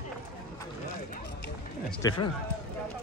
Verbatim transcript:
It's different.